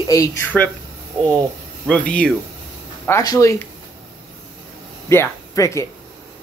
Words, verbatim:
a triple review. Actually, yeah, frick it.